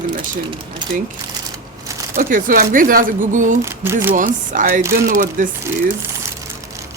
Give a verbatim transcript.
the machine, I think. Okay, so I'm going to have to Google these ones. I don't know what this is.